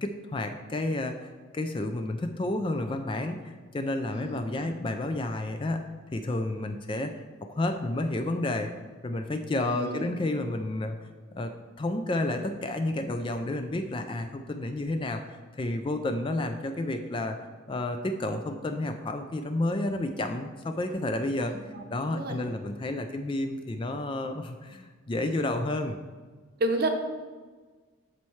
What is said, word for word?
kích hoạt cái, a, cái sự mà mình thích thú hơn là văn bản. Cho nên là mấy bài giái bài báo dài á, thì thường mình sẽ đọc hết mình mới hiểu vấn đề, rồi mình phải chờ cho đến khi mà mình, ờ, ờ, thống kê lại tất cả những gạch đầu dòng để mình biết là, à, thông tin này như thế nào, thì vô tình nó làm cho cái việc là, ờ, tiếp cận thông tin hay học hỏi một cái gì đó mới á, nó bị chậm so với cái thời đại bây giờ. Đó, Đúng cho rồi. nên là mình thấy là cái meme thì nó dễ vô đầu hơn. Đúng rồi.